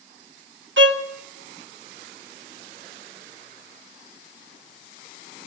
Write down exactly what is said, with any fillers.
(no speech)